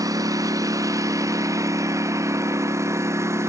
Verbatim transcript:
(no speech)